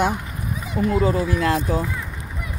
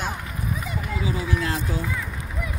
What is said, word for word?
Un muro rovinato.